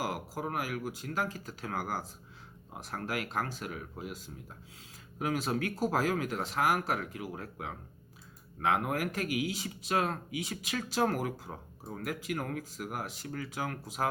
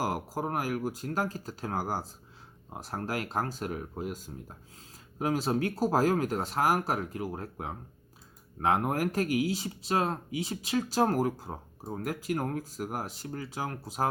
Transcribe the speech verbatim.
코로나십구 진단키트 테마가 상당히 강세를 보였습니다. 그러면서 미코바이오메드가 상한가를 기록을 했고요. 나노엔텍이 이십칠 점 오육 퍼센트, 그리고 넵지노믹스가 십일 점 구사